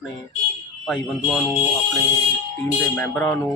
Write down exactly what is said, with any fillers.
ਆਪਣੇ ਭਾਈ ਬੰਧੂਆਂ ਨੂੰ, ਆਪਣੇ ਟੀਮ ਦੇ ਮੈਂਬਰਾਂ ਨੂੰ